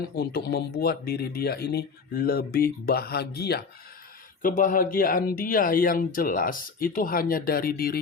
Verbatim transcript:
untuk membuat diri dia ini lebih bahagia. Kebahagiaan dia yang jelas itu hanya dari diri